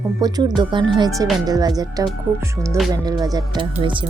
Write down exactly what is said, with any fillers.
প্রচুর দোকান হয়েছে, ব্যান্ডেল বাজারটাও খুব সুন্দর, ব্যান্ডেল বাজারটা হয়েছে।